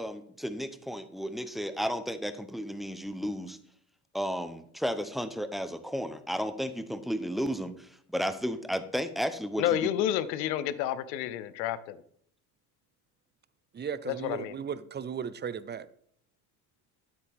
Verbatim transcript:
Um, to Nick's point, what Nick said, I don't think that completely means you lose um, Travis Hunter as a corner. I don't think you completely lose him, but I, th- I think actually what no, you, you lose him because you don't get the opportunity to draft him. Yeah, because we, I mean. we would because we would have traded back.